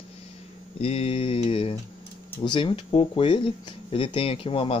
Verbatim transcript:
E usei muito pouco ele. Ele tem aqui uma